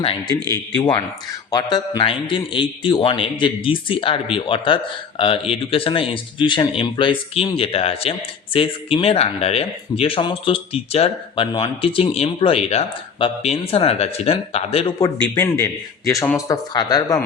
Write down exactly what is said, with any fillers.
nineteen eighty one অর্থাৎ nineteen eighty ওয়ানের যে ডিসিআরবি অর্থাৎ এডুকেশনাল ইনস্টিটিউশন এমপ্লয়ি স্কিম যেটা আছে সেই স্কিমের আন্ডারে যে সমস্ত টিচার বা নন টিচিং এমপ্লয়িরা বা পেনশনাররা ছিলেন তাদের উপর ডিপেন্ডেন্ট যে সমস্ত ফাদার বা